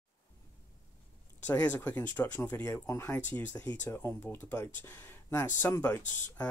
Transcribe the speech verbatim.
So here's a quick instructional video on how to use the heater on board the boat. Now, some boats uh,